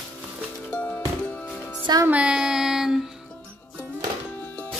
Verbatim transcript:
Salmon.